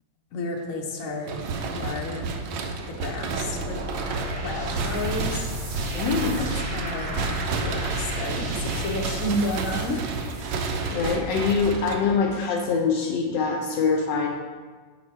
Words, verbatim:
We replaced our yard, the grass with wildflowers. And we had a study situation going on. Good. Are you, I know my cousin, she got certified